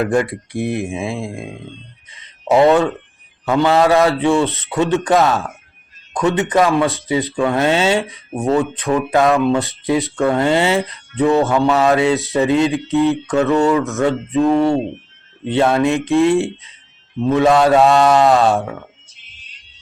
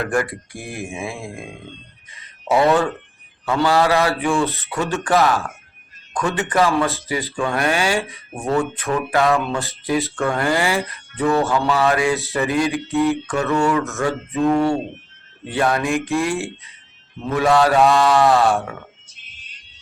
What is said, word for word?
प्रगट की हैं। और हमारा जो खुद का खुद का मस्तिष्क है वो छोटा मस्तिष्क है, जो हमारे शरीर की करोड़ रज्जू यानी कि मूलाधार